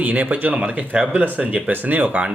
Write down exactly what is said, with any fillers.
ఈ నేపథ్యంలో మనకి ఫ్యాబులస్ అని చెప్పేసి ఒక